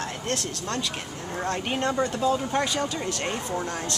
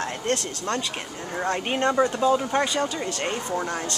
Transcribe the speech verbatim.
Hi, this is Munchkin, and her I D number at the Baldwin Park Shelter is A four nine